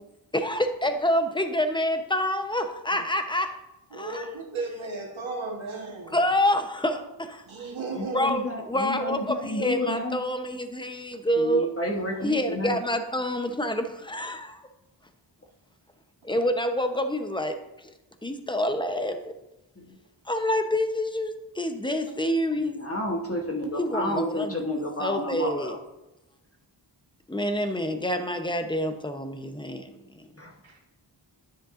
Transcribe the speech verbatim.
That girl picked that man's thumb. Put that man's thumb down. Girl. Bro, bro, I woke up, he had my thumb in his hand, girl. He had got my thumb and trying to. And when I woke up, he was like, he started laughing. I'm like, bitch, is you, is that serious? I don't touch a nigga. I don't touch a nigga so bad. Man, that man got my goddamn thumb in his hand.